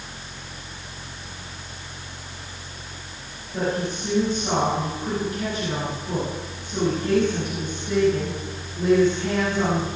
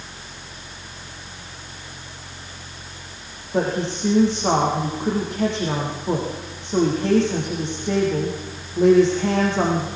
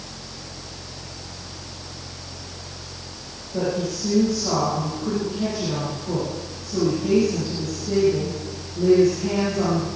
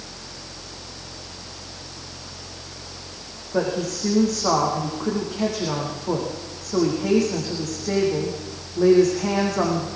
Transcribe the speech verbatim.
But he soon saw and couldn't catch it on foot, so he hastened to the stable, laid his hands on